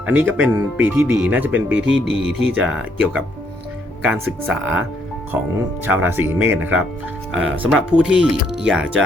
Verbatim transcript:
อันนี้ก็เป็นปีที่ดีน่าจะเป็นปีที่ดีที่จะเกี่ยวกับการศึกษาของชาวราศีเมษนะครับสำหรับผู้ที่อยากจะ